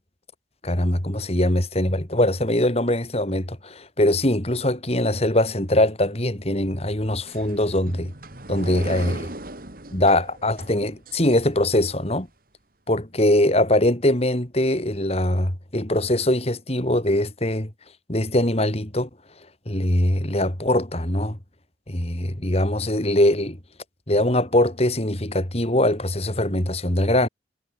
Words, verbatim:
Caramba, ¿cómo se llama este animalito? Bueno, se me ha ido el nombre en este momento, pero sí, incluso aquí en la selva central también tienen, hay unos fundos donde, donde eh, da, hacen, eh, siguen este proceso, ¿no? Porque aparentemente la- el proceso digestivo de este, de este animalito le, le aporta, ¿no? Eh, digamos, eh, le, le da un aporte significativo al proceso de fermentación del grano.